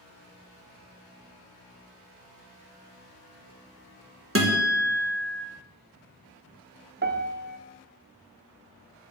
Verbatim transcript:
(no speech)